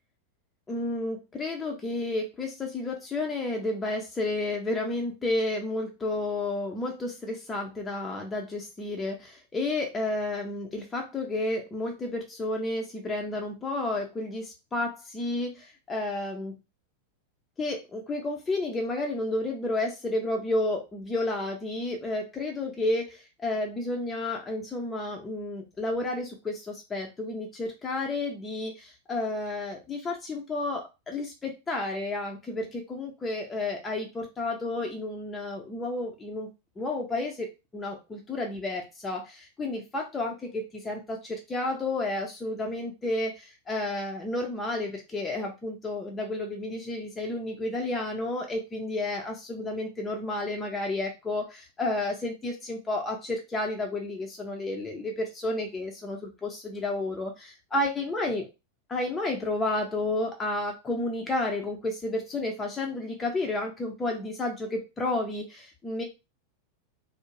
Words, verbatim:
Mhmm, credo che questa situazione debba essere veramente molto molto stressante da da gestire e, ehm, il fatto che molte persone si prendano un po' quegli spazi, ehm che quei confini che magari non dovrebbero essere proprio violati, ehm, credo che, ehm, bisogna, ehm, insomma, mhmm, lavorare su questo aspetto, quindi cercare di ehm, di farsi un po' rispettare anche, perché comunque, ehm, hai portato in un nuovo in un nuovo paese una cultura diversa, quindi il fatto anche che ti senta accerchiato è assolutamente ehm, normale perché, eh, appunto, da quello che mi dicevi sei l'unico italiano e quindi è assolutamente normale magari, ecco, ehm, sentirsi un po' accerchiati da quelli che sono le le le persone che sono sul posto di lavoro. Hai mai hai mai provato a comunicare con queste persone facendogli capire anche un po' il disagio che provi, me